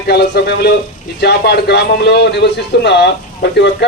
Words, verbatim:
కాల సమయంలో ఈ చాపాడు గ్రామంలో నివసిస్తున్న ప్రతి ఒక్క